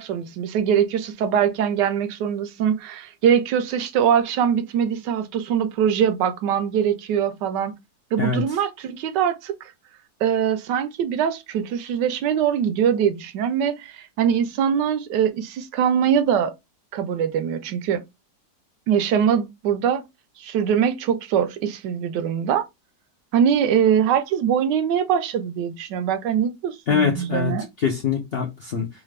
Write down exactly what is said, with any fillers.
zorundasın. Mesela gerekiyorsa sabah erken gelmek zorundasın. Gerekiyorsa işte o akşam bitmediyse hafta sonu projeye bakman gerekiyor falan. Ya bu Evet. durumlar Türkiye'de artık e, sanki biraz kültürsüzleşmeye doğru gidiyor diye düşünüyorum ve hani insanlar e, işsiz kalmaya da kabul edemiyor. Çünkü yaşamı burada sürdürmek çok zor işsiz bir durumda. Hani e, herkes boyun eğmeye başladı diye düşünüyorum. Berkay ne diyorsun bunun Evet, evet, üzerine? kesinlikle haklısın.